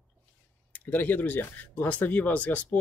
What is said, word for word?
Дорогие друзья, благослови вас Господь.